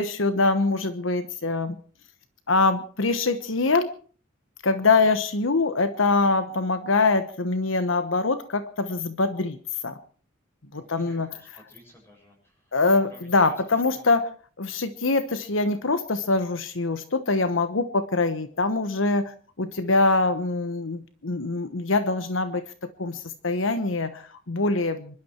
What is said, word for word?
еще, да, может быть. А при шитье, когда я шью, это помогает мне, наоборот, как-то взбодриться. Вот там, Смотрится даже. э, да, Удивительно. потому что в шитье это ж я не просто сажу, шью, что-то я могу покроить. Там уже у тебя, м, м, я должна быть в таком состоянии более